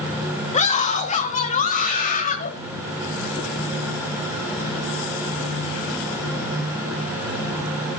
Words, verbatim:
(no speech)